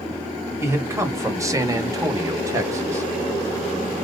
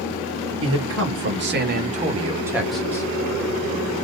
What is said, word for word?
He had come from San Antonio, Texas.